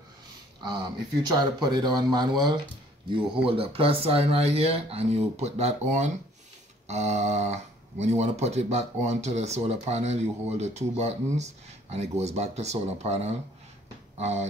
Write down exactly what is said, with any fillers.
Um, if you try to put it on manual, you hold the plus sign right here and you put that on. Uh, when you want to put it back onto the solar panel, you hold the two buttons and it goes back to solar panel. Uh,